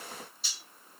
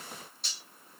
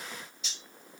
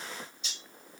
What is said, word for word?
(no speech)